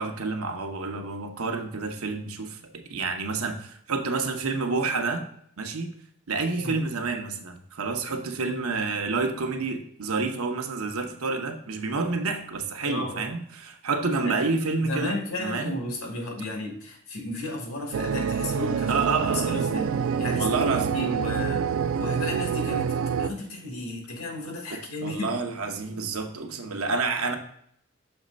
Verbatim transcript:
اتكلم مع بابا اقول له يا بابا قارن كده الفيلم، شوف يعني مثلا حط مثلا فيلم بوحة ده ماشي لاي فيلم زمان مثلا، خلاص حط فيلم آه، لايت كوميدي ظريف اهو مثلا زي ظرف طارق ده، مش بيموت من الضحك بس حلو اه فاهم، حطه جنب اي فيلم زمان كده كانوا زمان. بيص- بيحط يعني في في افواره في الاداء، تحس ان هم اه كاتبين اه خلاص كانوا اه ازاي يعني والله سمير وشهير العظيم. و- وهكذا. الناس دي كانت هو انت بتعمل ايه؟ انت كده المفروض تضحك يعني. والله العظيم بالظبط، اقسم بالله انا انا